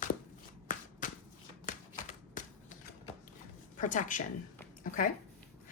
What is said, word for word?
protection, okay?